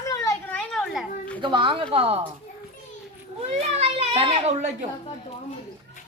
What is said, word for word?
வாங்கக்கா உள்ள வைல உள்ள வைக்கும்